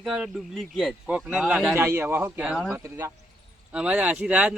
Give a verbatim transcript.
duplicate કોક ને લાડા જઈએ હવે હું કે પત્રીજા અમારે આશીર્વાદ